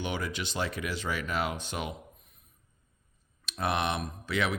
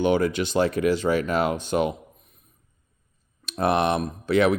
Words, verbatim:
loaded just like it is right now. So, um, but yeah, we